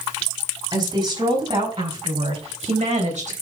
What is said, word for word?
As they strolled about afterward, he managed to